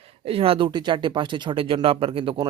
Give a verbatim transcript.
এছাড়া দুটি, চারটি, পাঁচটি, ছয়টির জন্য আপনার কিন্তু কোনো